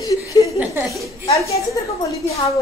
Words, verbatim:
और कैसे तेरे को बोली थी हाँ